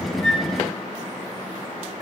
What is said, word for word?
(no speech)